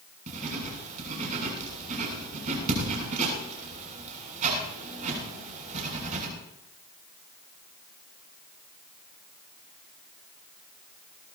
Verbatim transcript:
(no speech)